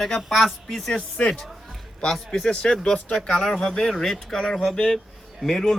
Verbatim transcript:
টাকা পাঁচ পিসের সেট, পাঁচ পিসের সেট, দশটা কালার হবে, রেড কালার হবে, মেরুন